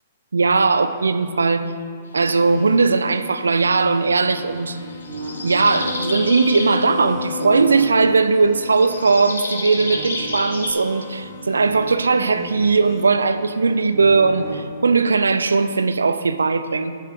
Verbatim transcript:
Ja, auf jeden Fall. Also, Hunde sind einfach loyal und ehrlich und ja, sind irgendwie immer da und die freuen sich halt, wenn du ins Haus kommst, die wedeln mit dem Schwanz und sind einfach total happy und wollen eigentlich nur Liebe und Hunde können einem schon, finde ich, auch viel beibringen.